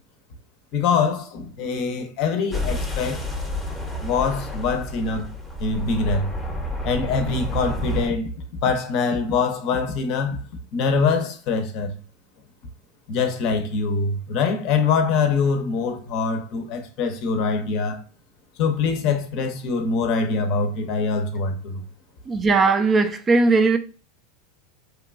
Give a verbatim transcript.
because eh, every aspect was once in a, a beginner, and every confident personal was once in a nervous fresher, just like you, right? And what are your more thought to express your idea? So please express your more idea about it. I also want to know. Yeah, you explained very well.